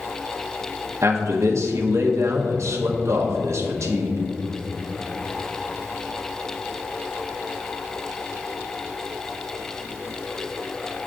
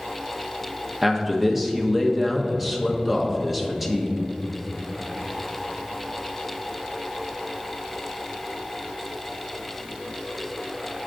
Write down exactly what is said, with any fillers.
After this, he lay down and slept off his fatigue.